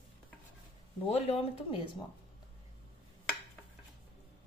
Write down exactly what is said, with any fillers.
No olhômetro mesmo, ó.